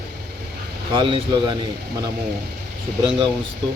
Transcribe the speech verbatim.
కాలనీస్లో కానీ మనము శుభ్రంగా ఉంచుతూ